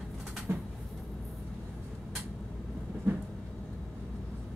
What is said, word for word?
(no speech)